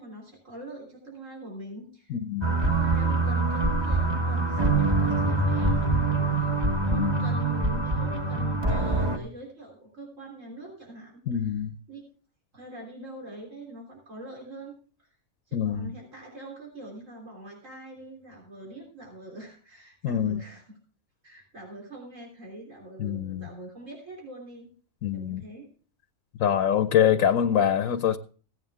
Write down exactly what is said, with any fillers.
và nó sẽ có lợi cho tương lai của mình. Ừ. Không cần kinh nghiệm, cần sự không cần không cần giấy giới thiệu của cơ quan nhà nước chẳng hạn. Ừ. Đi hay là đi đâu đấy nên nó vẫn có lợi hơn. Chứ ừ. còn hiện tại thì ông cứ kiểu như là bỏ ngoài tai đi, giả vờ điếc, giả vờ giả vờ, giả vờ không nghe thấy, giả vờ ừ. giả vờ không biết hết luôn đi. Ừ. Kiểu như thế. Rồi, ok, cảm ơn bà. Tôi